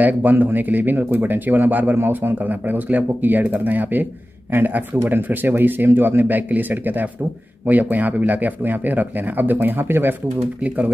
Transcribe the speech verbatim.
Bag बंद होने के लिए भी कोई बटन चाहिए, वरना बार बार माउस ऑन करना पड़ेगा। उसके लिए आपको की ऐड करना है यहाँ पे एक, एंड एफ टू बटन फिर से वही सेम जो आपने बैग के लिए सेट किया था एफ टू, वही आपको यहाँ पे भी लाके एफ टू यहाँ पे रख लेना है। अब देखो यहाँ पे जब एफ टू क्लिक करोगे